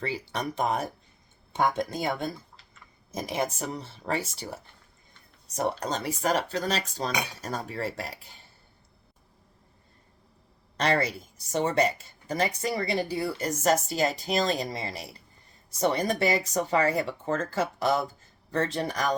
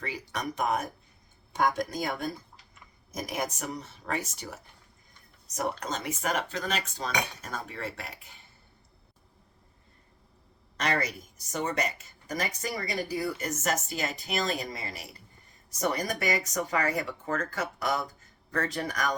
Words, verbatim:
unthaw it, pop it in the oven, and add some rice to it. So let me set up for the next one, and I'll be right back. Alrighty, so we're back. The next thing we're going to do is Zesty Italian marinade. So in the bag so far I have a quarter cup of virgin olive